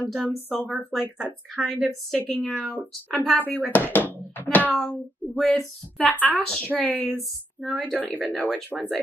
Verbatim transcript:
random silver flake that's kind of sticking out. I'm happy with it. Now with the ashtrays, now I don't even know which ones I